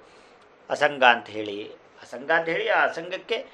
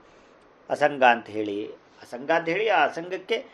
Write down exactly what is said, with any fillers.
ಅಸಂಗ ಅಂತ ಹೇಳಿ ಅಸಂಗ ಅಂತ ಹೇಳಿ ಆ ಅಸಂಗಕ್ಕೆ